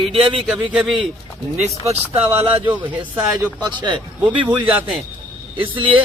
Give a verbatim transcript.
Media भी कभी कभी निष्पक्षता वाला जो हिस्सा है, जो पक्ष है, वो भी भूल जाते हैं। इसलिए